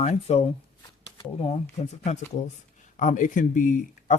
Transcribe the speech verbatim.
So hold on, Prince of Pentacles. Um, it can be a